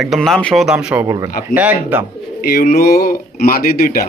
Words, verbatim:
একদম নাম সহ দাম সহ বলবেন। একদম এগুলো মাদি দুইটা